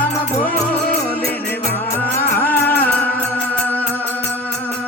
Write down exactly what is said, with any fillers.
बोले